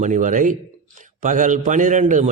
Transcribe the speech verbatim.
மணி வரை, பகல் பனிரெண்டு